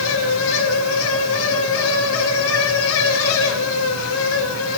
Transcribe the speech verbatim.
(no speech)